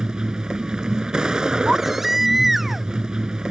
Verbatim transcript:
(no speech)